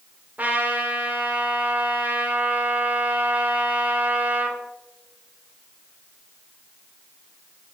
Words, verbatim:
(no speech)